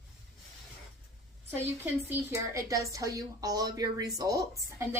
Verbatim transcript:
So you can see here, it does tell you all of your results, and then